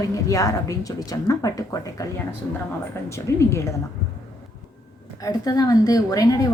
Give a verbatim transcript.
கவிஞர் யார் அப்படின்னு சொல்லி சொன்னால் பட்டுக்கோட்டை கல்யாண சுந்தரம் அவர்கள்னு சொல்லி நீங்கள் எழுதலாம். அடுத்ததாக வந்து உரைநடை